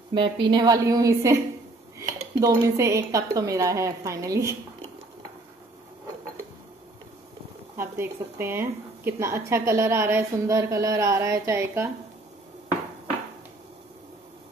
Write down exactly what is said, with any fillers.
मैं पीने वाली हूँ इसे। दो में से एक कप तो मेरा है फाइनली। आप देख सकते हैं कितना अच्छा कलर आ रहा है, सुंदर कलर आ रहा है चाय का।